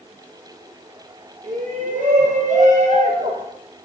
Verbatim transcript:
(no speech)